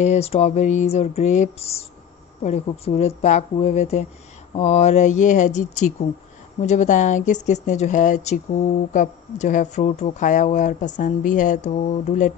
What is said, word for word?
Strawberries और grapes बड़े खूबसूरत पैक हुए हुए थे। और ये है जी चीकू। मुझे बताया किस किस ने जो है चीकू का जो है फ्रूट वो खाया हुआ है और पसंद भी है, तो डू लेट